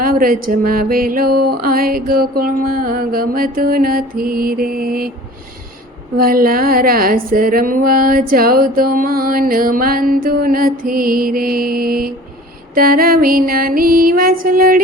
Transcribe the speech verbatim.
વ્રજમાં વેલો આય ગોકુળમાં ગમતું નથી રે. વાલા રાસ રમવા જાઉં તો મન માનતું નથી રે. તારા વિનાની વાછલડી